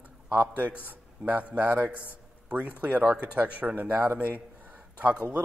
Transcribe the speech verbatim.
optics, mathematics, briefly at architecture and anatomy, talk a little